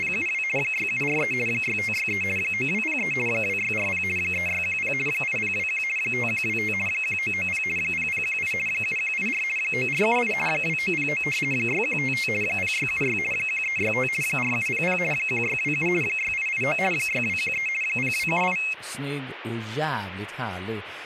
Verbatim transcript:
Mm. Och då är det en kille som skriver bingo och då drar vi, eller då fattar du direkt. För du har en teori om att killarna skriver bingo först och tjejerna kan typ. Mm. Jag är en kille på tjugonio år och min tjej är tjugosju år. Vi har varit tillsammans i över ett år och vi bor ihop. Jag älskar min tjej. Hon är smart, snygg och jävligt härlig